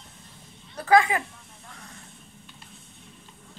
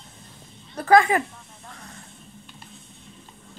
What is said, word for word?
The Kraken!